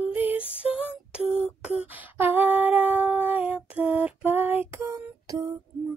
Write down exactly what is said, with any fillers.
Tulis untukku adalah yang terbaik untukmu.